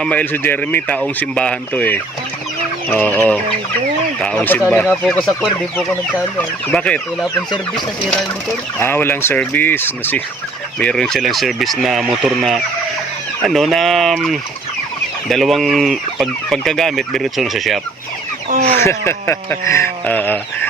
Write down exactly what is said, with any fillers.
Mail si Jeremy, taong simbahan to eh. Oo. Taong simbahan. Napasali nga po ako sa kwer, di po ako nagsali. Bakit? Wala pong service, nasira yung motor. Ah, walang service. Nasi Meron silang service na motor na ano na um, dalawang pag, pagkagamit diretso na sa shop. Oh. uh,